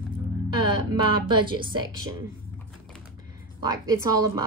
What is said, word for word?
uh, my budget section. Like, it's all of my